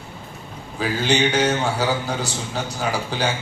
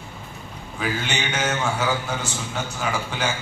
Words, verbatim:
വെള്ളിയുടെ മഹർ എന്നൊരു സുന്നത്ത് നടപ്പിലാക്കി